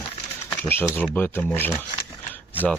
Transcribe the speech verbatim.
Що ще зробити, може взяти